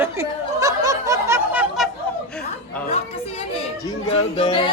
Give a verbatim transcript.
Rock kasi yan eh. Jingle bell.